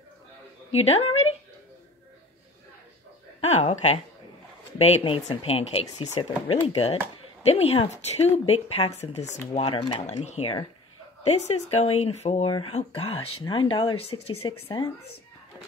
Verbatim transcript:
You done already? Oh, okay. Babe made some pancakes. He said they're really good. Then we have two big packs of this watermelon here. This is going for, oh gosh, nine dollars and sixty-six cents.